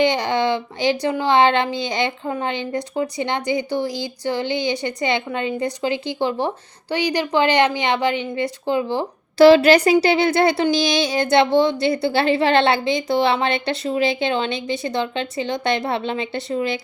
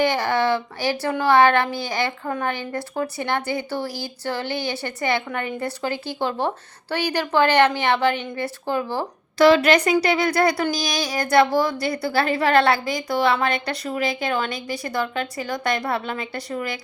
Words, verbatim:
এর জন্য আর আমি এখন আর ইনভেস্ট করছি না, যেহেতু ঈদ চলেই এসেছে, এখন আর ইনভেস্ট করে কি করব। তো ঈদের পরে আমি আবার ইনভেস্ট করব। তো ড্রেসিং টেবিল যেহেতু নিয়ে যাব, যেহেতু গাড়ি ভাড়া লাগবে, তো আমার একটা শু রেকের অনেক বেশি দরকার ছিল, তাই ভাবলাম একটা শু রেক